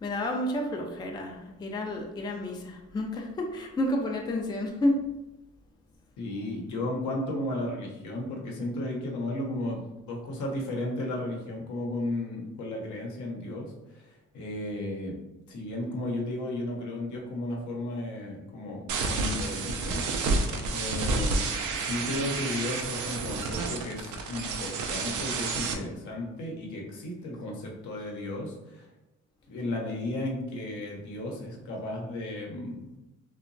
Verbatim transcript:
Me daba mucha flojera ir, al, ir a misa. Nunca, nunca ponía atención. Sí, yo en cuanto como a la religión, porque siento que hay que tomarlo como dos cosas diferentes, la religión como con, con la creencia en Dios. Eh, si bien, como yo digo, yo no creo en Dios como una forma de, como de religión, eh, sí creo que Dios es un concepto que es importante, que es interesante y que existe el concepto de Dios en la medida en que Dios es capaz de